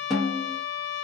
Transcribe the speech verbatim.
(no speech)